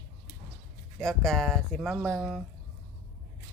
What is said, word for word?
เดี๋ยวกะสิมาเมือง